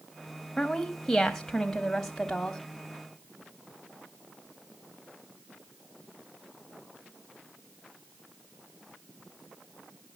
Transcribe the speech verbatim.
Aren't we? He asked, turning to the rest of the dolls.